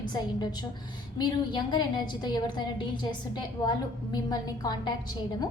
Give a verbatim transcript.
అయి ఉండొచ్చు. మీరు యంగర్ ఎనర్జీతో ఎవరితోనైనా డీల్ చేస్తుంటే వాళ్ళు మిమ్మల్ని కాంటాక్ట్ చేయడము